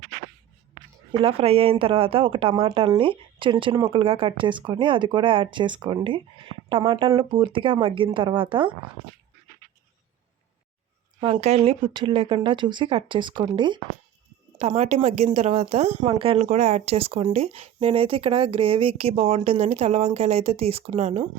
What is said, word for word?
ఇలా ఫ్రై అయిన తర్వాత ఒక టమాటాలని చిన్న చిన్న ముక్కలుగా కట్ చేసుకొని అది కూడా యాడ్ చేసుకోండి. టమాటాలను పూర్తిగా మగ్గిన తర్వాత వంకాయలని పుచ్చులు లేకుండా చూసి కట్ చేసుకోండి. టమాటా మగ్గిన తర్వాత వంకాయలను కూడా యాడ్ చేసుకోండి. నేనైతే ఇక్కడ గ్రేవీకి బాగుంటుందని తెల్ల వంకాయలు అయితే తీసుకున్నాను.